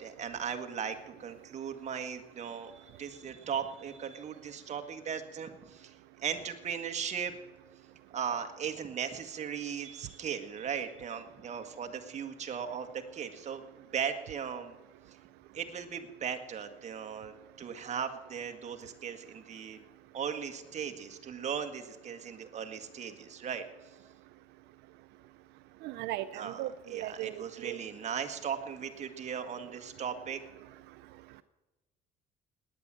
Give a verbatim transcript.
And I would like to conclude my you know this uh, top uh, conclude this topic that uh, entrepreneurship uh, is a necessary skill, right? You know, you know, for the future of the kid. So bet you know, it will be better you know, to have the, those skills in the early stages, to learn these skills in the early stages, right? Ah, right, I'm Uh, totally yeah, agree it with was you. really nice talking with you, dear, on this topic.